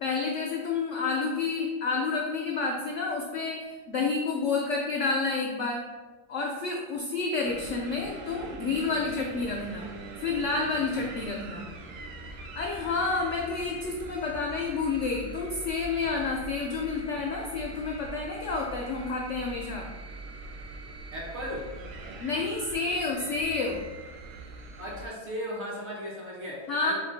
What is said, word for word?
पहले जैसे तुम आलू की आलू रखने के बाद से ना उसपे दही को गोल करके डालना एक बार, और फिर उसी डायरेक्शन में तुम ग्रीन वाली चटनी रखना, फिर लाल वाली चटनी रखना। अरे हाँ, मैं तो एक चीज़ तुम्हें बताना ही भूल गई, तुम सेव ले आना। सेव जो मिलता है ना, सेव तुम्हें पता है ना क्या होता है जो हम खाते हैं हमेशा? एप्पल नहीं, सेव। सेव अच्छा सेव, हाँ समझ गए समझ गए। हाँ